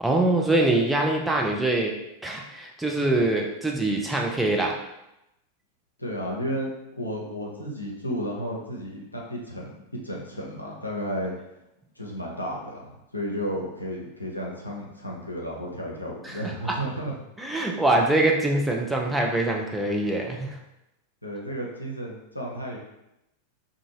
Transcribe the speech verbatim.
哦，所以你压力大，你最看就是自己唱 K 啦。对啊，因为我我自己住，然后自己大一层一整层嘛，大概就是蛮大的啦，所以就可以可以这样唱唱歌，然后跳一跳舞这样。哇，这个精神状态非常可以耶。对，这个精神状态